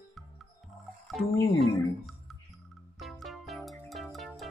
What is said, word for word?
two